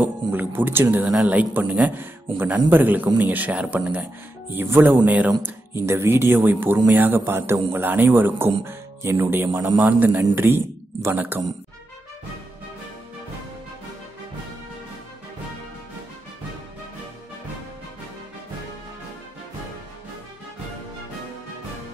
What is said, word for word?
உங்களுக்கு பிடிச்சிருந்ததுன்னா லைக் பண்ணுங்கள், உங்கள் நண்பர்களுக்கும் நீங்கள் ஷேர் பண்ணுங்கள். இவ்வளவு நேரம் இந்த வீடியோவை பொறுமையாக பார்த்த உங்கள் அனைவருக்கும் என்னுடைய மனமார்ந்த நன்றி. வணக்கம்.